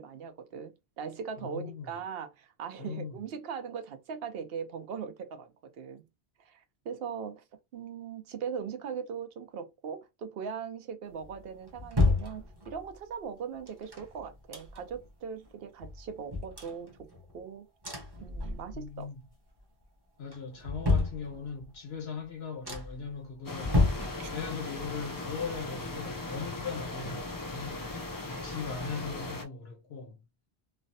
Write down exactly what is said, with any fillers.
많이 하거든. 날씨가 어, 더우니까 아예 어, 음식하는 것 자체가 되게 번거로울 때가 많거든. 그래서 음, 집에서 음식하기도 좀 그렇고 또 보양식을 먹어야 되는 상황이 되면 이런 거 찾아 먹으면 되게 좋을 것 같아. 가족들끼리 같이 먹어도 좋고 음, 맛있어. 음. 맞아. 장어 같은 경우는 집에서 하기가 어려워. 왜냐면 그거 계속 이거를 구워내가지고 먹기가 많이 어려워. 같이 마늘도 조금 어렵고